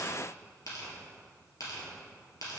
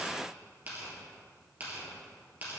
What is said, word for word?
(no speech)